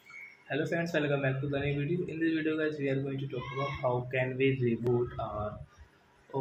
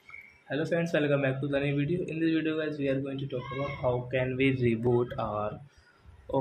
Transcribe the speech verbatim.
Hello friends, welcome back to the new video. In this video guys, we are going to talk about how can we reboot our